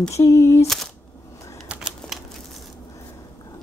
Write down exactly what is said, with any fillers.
cheese.